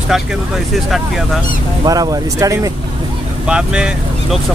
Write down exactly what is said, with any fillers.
start किया था तो ऐसे स्टार्ट किया था बराबर स्टार्टिंग में, बाद में लोग